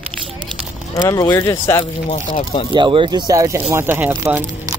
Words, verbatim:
Remember, we're just savage and want to have fun. Yeah, we're just savage and want to have fun.